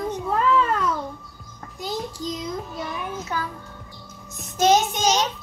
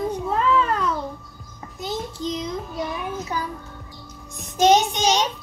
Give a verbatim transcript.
Wow! Thank you. You're welcome. Stay safe.